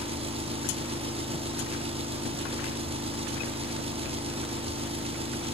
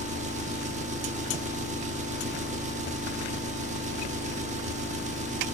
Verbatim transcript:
(no speech)